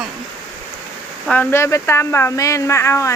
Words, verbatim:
บ่าวเดือยไปตามบ่าวแม่นมาเอา